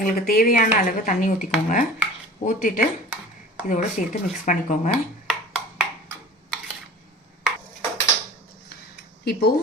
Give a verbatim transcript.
உங்களுக்கு தேவையான அளவு தண்ணி ஊற்றிக்கோங்க. ஊற்றிட்டு இதோட சேர்த்து மிக்ஸ் பண்ணிக்கோங்க. இப்போது